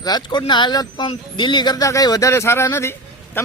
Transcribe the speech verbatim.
રાજકોટના હાલત પણ દિલ્હી કરતાં કંઈ વધારે સારા નથી.